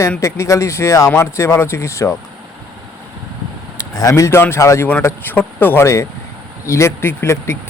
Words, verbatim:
Technically সে আমার চেয়ে ভালো চিকিৎসক। হ্যামিল্টন সারা জীবন একটা ছোট্ট ঘরে ইলেকট্রিক ফিলেকট্রিক